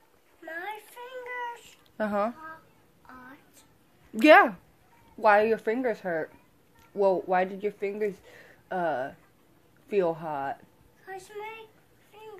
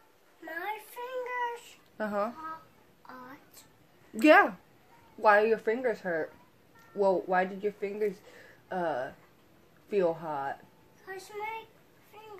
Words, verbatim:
My fingers uh-huh. hurt. Yeah. Why your fingers hurt? Well, why did your fingers uh, feel hot? Because my fingers